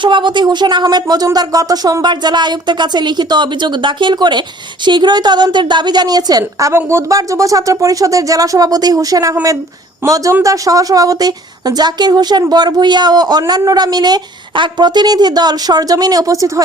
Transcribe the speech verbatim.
সভাপতি হোসেন আহমেদ মজুমদার গত সোমবার জেলা আয়ুক্তের কাছে লিখিত অভিযোগ দাখিল করে শীঘ্রই তদন্তের দাবি জানিয়েছেন এবং বুধবার যুব ছাত্র পরিষদের জেলা সভাপতি হোসেন আহমেদ মজুমদার সহসভাপতি জাকির হোসেন বরভুইয়া ও অন্যান্যরা মিলে এক প্রতিনিধি দল সরজমিনে উপস্থিত